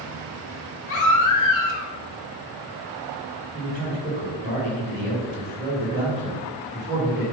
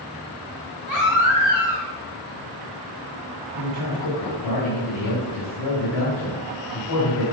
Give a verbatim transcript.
He returned quickly, marching into the open to throw the gun to him before he could